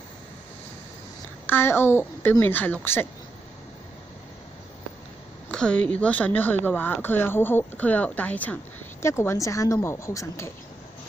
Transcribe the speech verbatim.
I O 表面係綠色，佢如果上咗去嘅話，佢又好好，佢有大氣層，一個隕石坑都冇，好神奇。